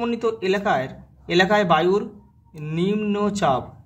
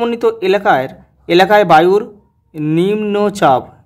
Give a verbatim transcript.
সমন্বিত এলাকার এলাকায় বায়ুর নিম্নচাপ